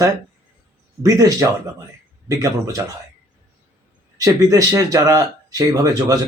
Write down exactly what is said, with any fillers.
বিদেশ যাওয়ার ব্যাপারে বিজ্ঞাপন প্রচার হয়। সে বিদেশে যারা সেইভাবে যোগাযোগ